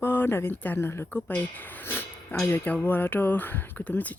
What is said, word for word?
ป้อนดาวินจันทร์เลยก็ไปเอาอยู่จากวัวแล้วโตกูต้องมีสิ